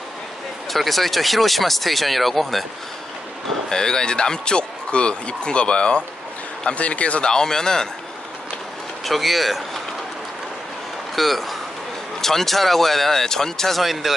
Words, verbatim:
저렇게 써있죠. 히로시마 스테이션이라고. 네. 네, 여기가 이제 남쪽 그 입구인가봐요. 아무튼 이렇게 해서 나오면은 저기에 그 전차라고 해야 되나? 네, 전차 서 있는 데가